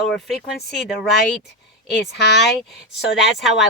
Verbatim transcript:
lower frequency, the right is high. So that's how I